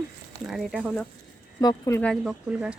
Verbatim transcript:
আর এটা হলো বকফুল গাছ, বকফুল গাছ